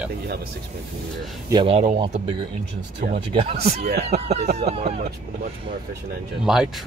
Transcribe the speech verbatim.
I think you have a six point two liter. Yeah, but I don't want the bigger engines, too yeah. much gas. Yeah, this is a more, much, much more efficient engine. My